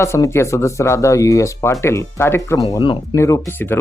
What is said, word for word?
ಸಮಿತಿಯ ಸದಸ್ಯರಾದ U S Patil ಕಾರ್ಯಕ್ರಮವನ್ನು ನಿರೂಪಿಸಿದರು.